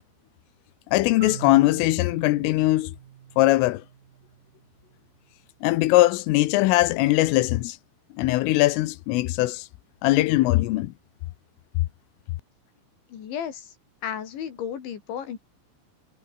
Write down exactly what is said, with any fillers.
I think this conversation continues forever, and because nature has endless lessons, and every lesson makes us a little more human. Yes, as we go deeper